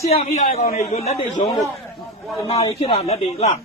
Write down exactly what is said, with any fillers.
ဆရာကြီးရကောင်နေလက်တွေရုံးလို့ဒီမှာဖြစ်တာလက်တွေလား